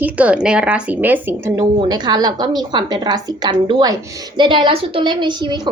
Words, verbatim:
ที่เกิดในราศีเมษสิงห์ธนูนะคะแล้วก็มีความเป็นราศีกันด้วยใดๆแล้วชุดตัวเลขในชีวิตของ